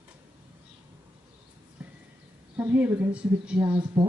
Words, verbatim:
From here we're going to do a jazz box.